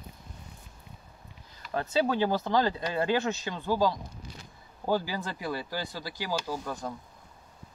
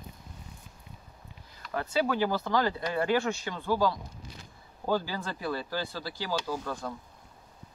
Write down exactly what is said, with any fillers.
Це будем устанавливать режущим зубом от бензопилы. То есть вот таким вот образом.